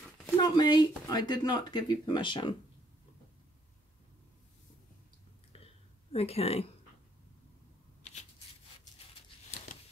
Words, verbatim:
Not me. I did not give you permission. Okay.